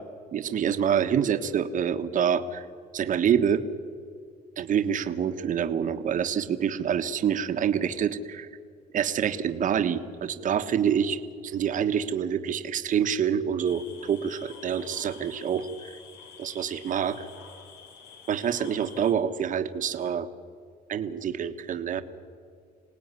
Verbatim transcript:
jetzt mich erstmal hinsetze äh, und da, sag ich mal, lebe, dann würde ich mich schon wohlfühlen in der Wohnung, weil das ist wirklich schon alles ziemlich schön eingerichtet. Erst recht in Bali. Also da finde ich, sind die Einrichtungen wirklich extrem schön und so tropisch halt. Ne? Und das ist halt eigentlich auch das, was ich mag. Aber ich weiß halt nicht auf Dauer, ob wir halt uns da einsiedeln können. Ne?